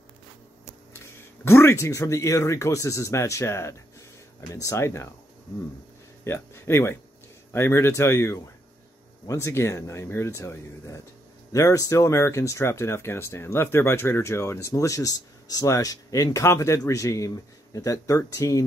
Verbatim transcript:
Greetings from the Eerie Coast. This is Matt Shad. I'm inside now. Hmm. Yeah. Anyway, I am here to tell you, once again, I am here to tell you that there are still Americans trapped in Afghanistan, left there by Trader Joe and his malicious slash incompetent regime at that thirteen